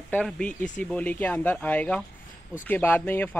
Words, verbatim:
भी इसी बोली के अंदर आएगा। उसके बाद में ये